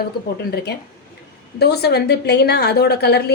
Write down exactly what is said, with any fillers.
அளவுக்கு போட்டுருக்கேன். தோசை வந்து பிளெயினாக அதோட கலர்லேயே